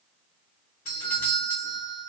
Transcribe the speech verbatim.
(no speech)